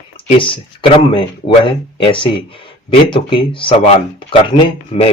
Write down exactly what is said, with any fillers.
इस क्रम में वह ऐसे बेतुके सवाल करने में